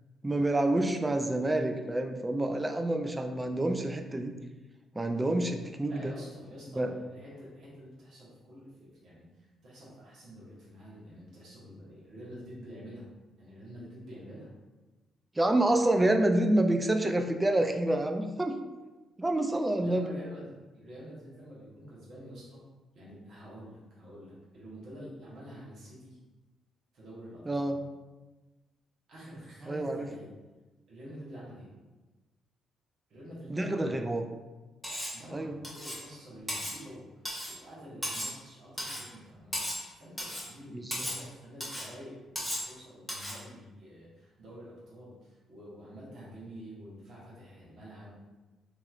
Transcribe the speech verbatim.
ما بيلعبوش مع الزمالك فاهم، فهم لا هم مش عن... ما عندهمش الحتة دي، ما عندهمش التكنيك لا يا ده. اسطى، يا ف... اسطى الحته الحته دي بتحصل في كل في في- يعني بتحصل في احسن دوريات في العالم، يعني بتحصل. ريال مدريد بيعملها، يعني ريال مدريد بيعملها. يا عم اصلا ريال مدريد ما بيكسبش غير في الدقيقة الأخيرة يا عم. يا عم صل على لا، ما النبي. ريال مدريد ريال مدريد لما بيكون كسبان يا اسطى، يعني هقول لك هقول لك الريمونتادا اللي عملها على السيتي في دوري الابطال، اه اخر خمس ايوه عارف. دقايق ريال مدريد عمل ايه؟ ريال مدريد دغدغ هجوم، هو. ايوه. ضرب وكسر اللعيبه و... وقتل الماتش، قتل الريتم بتاع الماتش. فانت تيجي بالظبط. تضيع ثلاث دقايق عشان توصل نهائي آه، دوري ابطال، و... وعمال تهاجم لي والدفاع فاتح الملعب.